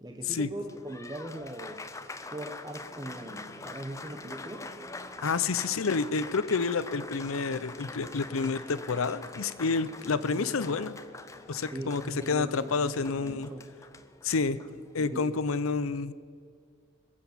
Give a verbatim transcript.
La que sí, sí. te puedo recomendar es la de Sword Art Online. ¿Has visto una película? Ah, sí, sí, sí, la vi. Eh, creo que vi la, el primer, el, la primera temporada. Y, y el- la premisa es buena. O sea, que Sí, como que se quedan atrapados en un... Sí, eh, con, como en un